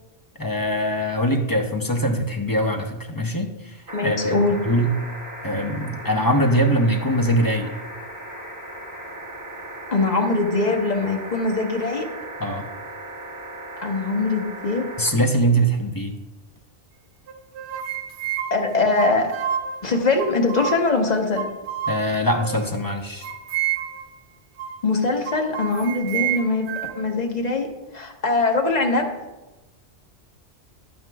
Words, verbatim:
آه، هقول لك في مسلسل انت بتحبيه قوي على فكره، ماشي. آه، ماشي قول. بيقول آه، انا عمرو دياب لما يكون مزاجي رايق. انا عمرو دياب لما يكون مزاجي رايق. اه، انا عمرو دياب. الثلاثي اللي انت بتحبيه. آه آه، في فيلم، انت بتقول فيلم ولا مسلسل؟ آه لا، مسلسل، معلش. مسلسل. انا عمرو دياب لما يبقى مزاجي رايق. آه رجل عناب.